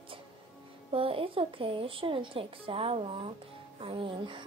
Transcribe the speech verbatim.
Well, it's okay. It shouldn't take that long. I mean,